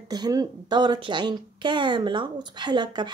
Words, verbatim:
دهن دورة العين كامله وتبحال هكا